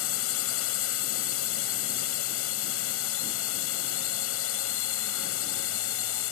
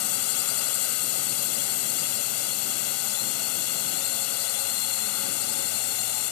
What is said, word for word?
(no speech)